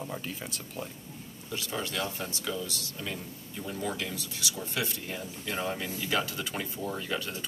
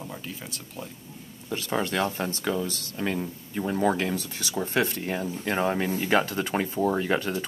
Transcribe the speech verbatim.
our defensive play. But as far as the offense goes, I mean, you win more games if you score fifty, and, you know, I mean, you got to the twenty-four, you got to the